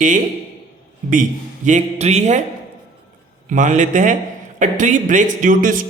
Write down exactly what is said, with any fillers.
A B. ये एक tree है मान लेते हैं। A tree breaks due to